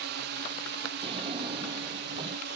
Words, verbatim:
(no speech)